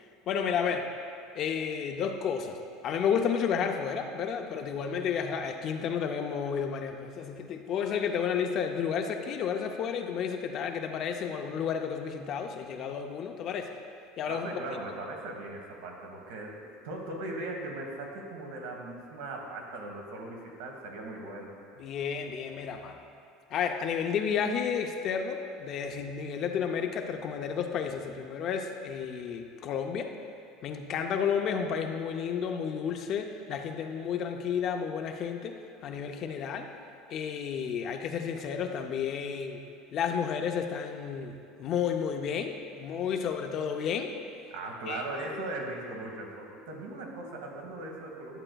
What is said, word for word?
Bueno, mira, a ver, eh, dos cosas. A mí me gusta mucho viajar fuera, ¿verdad? Pero igualmente viajar aquí interno también hemos movido varias veces. Así que te, puedo ser que te dé una lista de lugares aquí, lugares afuera, y tú me dices qué tal, qué te parecen, o algunos lugares que tú has visitado, si has llegado a alguno, ¿te parece? Y hablamos un Hombre, claro, me poquito. parece bien esa parte, porque to- toda idea que me saque como de la misma pasta de donde solo visitar sería muy bueno. Bien, bien, mira, mano. A ver, a nivel de viaje externo, de si- nivel Latinoamérica, te recomendaré dos países. El primero es eh, Colombia. Me encanta Colombia, es un país muy lindo, muy dulce, la gente es muy tranquila, muy buena gente a nivel general. Eh, hay que ser sinceros, también las mujeres están muy, muy bien, muy sobre todo bien. Ah, claro, eso he visto mucho. También una cosa, hablando de eso de Colombia.